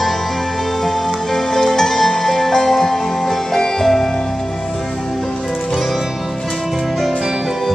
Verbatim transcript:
(no speech)